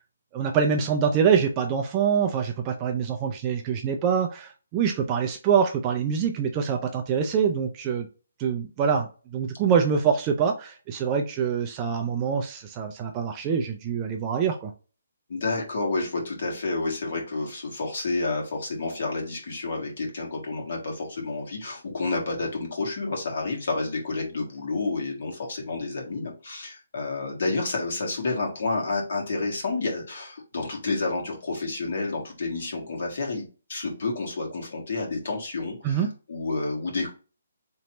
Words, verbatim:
On n'a pas les mêmes centres d'intérêt, j'ai pas d'enfants, enfin, je peux pas te parler de mes enfants que je n'ai que je n'ai pas. Oui, je peux parler sport, je peux parler musique, mais toi, ça va pas t'intéresser, donc heu, te voilà. Donc du coup, moi, je me force pas et c'est vrai que ça, à un moment, ç ça ça n'a pas marché et j'ai dû aller voir ailleurs, quoi. D'accord, ouais, je vois tout à fait. Ouais, c'est vrai que se forcer à forcément faire la discussion avec quelqu'un quand on n'en a pas forcément envie ou qu'on n'a pas d'atome crochu, hein, ça arrive, ça reste des collègues de boulot et non forcément des amis, hein. Heu, d'ailleurs, ça ça soulève un point in intéressant. Il y a dans toutes les aventures professionnelles, dans toutes les missions qu'on va faire, il se peut qu'on soit confronté à des tensions Mmh mh. ou, heu, ou des